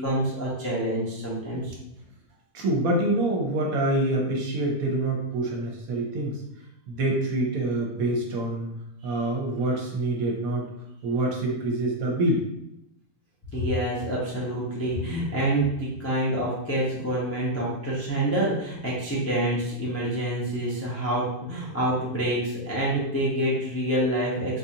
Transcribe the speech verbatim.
becomes a challenge sometimes. True, but you know what I appreciate? They do not push unnecessary things. They treat uh, based on uh, what's needed, not what's increases the bill. Yes, absolutely. And the kind of cash government doctors handle accidents, emergencies, how outbreaks, and they get real life